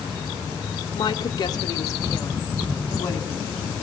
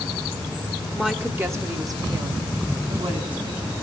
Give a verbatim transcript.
Mike could guess what he was feeling. What had he?